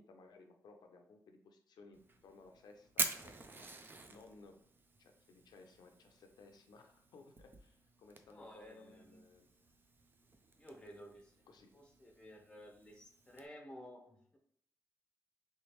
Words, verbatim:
magari, ma però parliamo comunque di posizioni intorno alla sesta, non cioè sedicesima, diciassettesima, come, come stanno no, ehm, io credo che se così fosse per l'estremo